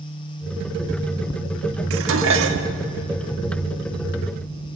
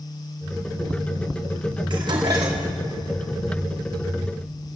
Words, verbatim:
(no speech)